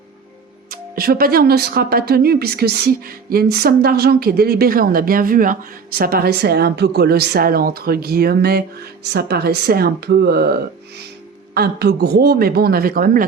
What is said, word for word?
je ne veux pas dire ne sera pas tenu, puisque si il y a une somme d'argent qui est délibérée, on a bien vu, hein, ça paraissait un peu colossal, entre guillemets, ça paraissait un peu, euh, un peu gros, mais bon, on avait quand même la